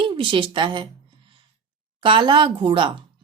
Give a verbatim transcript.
विशेषता है। काला घोड़ा